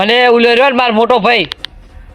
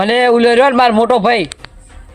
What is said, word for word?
અને ઉલેરવા મારો મોટો ભાઈ